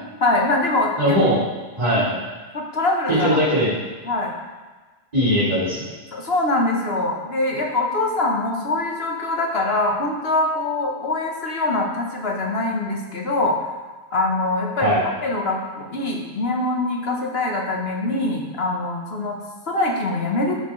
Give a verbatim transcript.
はい。まあでも、でも、もう、はい。トトラブル聞いてるだが、けではい。いい映画ですね。そそうなんですよ。で、やっぱお父さんもそういう状況だから、本当はこう、応援するような立場じゃないんですけど、あの、やっぱりはい。彼の学校、いい名門に行かせたいがために、あの、その、ストライキもやめる